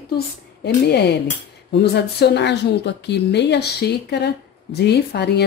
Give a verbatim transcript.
mililitros. Vamos adicionar junto aqui meia xícara de farinha